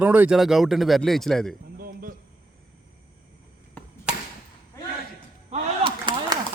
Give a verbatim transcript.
ഡോക്ടറോട് ചോദിച്ചാൽ ഗൗട്ടുണ്ട് വിരൽ കഴിച്ചില്ലായത്.